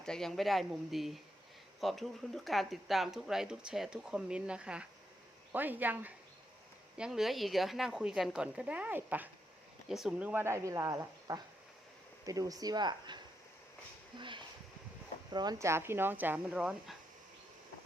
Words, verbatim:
จะยังไม่ได้มุมดีขอบทุกทุกการติดตามทุกไลค์ทุกแชร์ทุกคอมเมนต์นะคะโอ้ยยังยังเหลืออีกเหรอนั่งคุยกันก่อนก็ได้ปะอย่าสุ่มนึกว่าได้เวลาละปะไปดูซิว่าร้อนจ๋าพี่น้องจ๋ามันร้อน